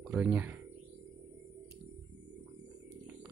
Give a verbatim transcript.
ukurannya.